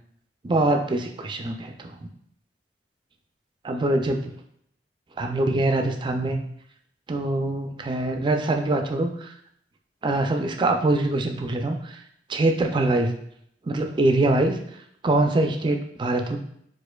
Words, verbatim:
बहुत basic question हो गया। तो अब जब हम लोग गए राजस्थान में, तो खैर राजस्थान की बात छोड़ो, अ, सब इसका अपोजिट क्वेश्चन पूछ लेता हूँ। क्षेत्रफल वाइज, मतलब एरिया वाइज, कौन सा स्टेट भारत में